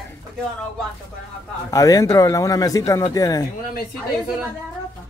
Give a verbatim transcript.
Adentro, en una mesita no tiene. En una mesita y solo... de ropa.